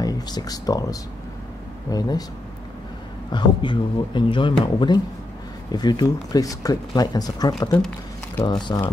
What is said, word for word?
five six dollars. Very nice. I hope you enjoy my opening. If you do, please click like and subscribe button, because uh,